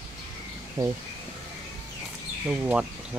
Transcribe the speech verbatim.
Đây, nó vọt.